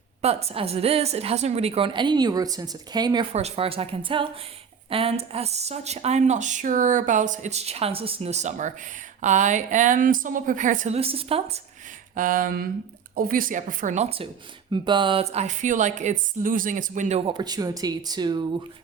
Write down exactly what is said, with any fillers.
But as it is, it hasn't really grown any new roots since it came here, for as far as I can tell. And as such, I'm not sure about its chances in the summer. I am somewhat prepared to lose this plant. Um, obviously, I prefer not to, but I feel like it's losing its window of opportunity to